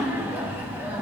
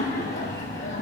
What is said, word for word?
(no speech)